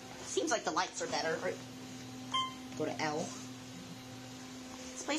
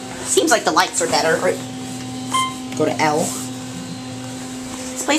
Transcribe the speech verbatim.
Seems like the lights are better. Or go to L.